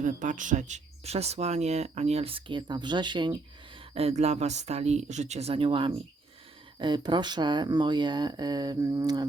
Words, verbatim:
Będziemy patrzeć przesłanie anielskie na wrzesień dla Was stali Życie z Aniołami. Proszę moje